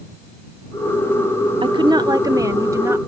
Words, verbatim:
I could not like a man who did not